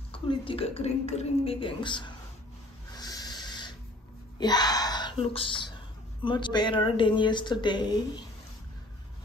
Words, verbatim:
Kulit juga kering-kering nih, gengs. Yeah, looks much better than yesterday.